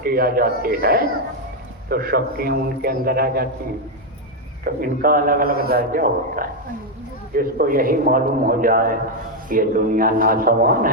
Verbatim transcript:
आ जाते हैं तो शक्तियाँ उनके अंदर आ जाती हैं। तो इनका अलग अलग दर्जा होता है। जिसको यही मालूम हो जाए कि ये दुनिया नासवान है।